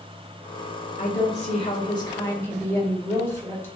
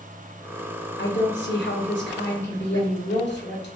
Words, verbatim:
I don't see how this crime can be any real threat